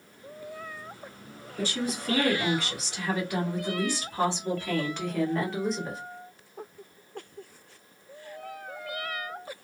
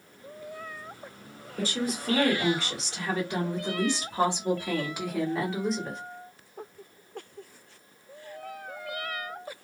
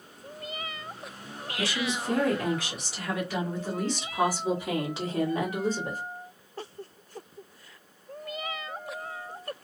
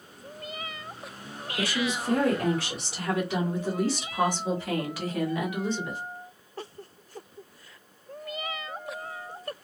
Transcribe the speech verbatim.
She was very anxious to have it done with the least possible pain to him and Elizabeth.